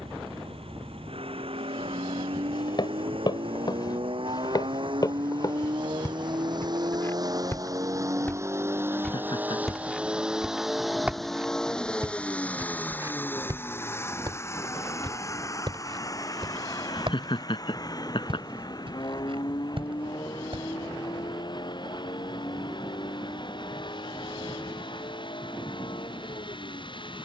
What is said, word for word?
(no speech)